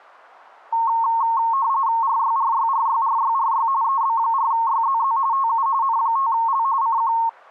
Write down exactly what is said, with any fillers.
(no speech)